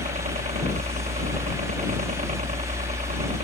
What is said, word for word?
(no speech)